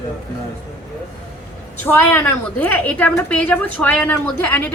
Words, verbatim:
ছয় আনার মধ্যে এটা আমরা পেয়ে যাবো ছয় আনার মধ্যে।